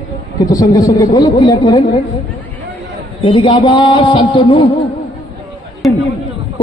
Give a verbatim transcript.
কিন্তু সঙ্গে সঙ্গে গোলক ক্লিয়ার করেন। এদিকে আবার শান্তনু